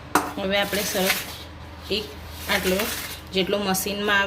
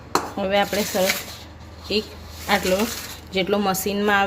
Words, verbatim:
હવે આપણે સરસ એક આટલો જેટલો મશીનમાં